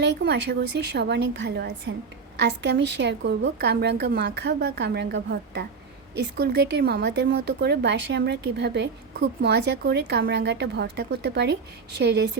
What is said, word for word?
আসসালামাইকুম, আশা করছি সব অনেক ভালো আছেন। আজকে আমি শেয়ার করব কামরাঙ্গা মাখা বা কামরাঙ্গা ভর্তা। স্কুল গেটের মামাদের মতো করে বাসায় আমরা কিভাবে খুব মজা করে কামরাঙ্গাটা ভর্তা করতে পারি সেই রেসিপি